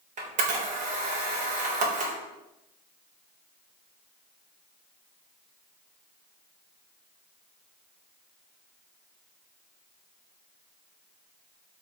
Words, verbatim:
(no speech)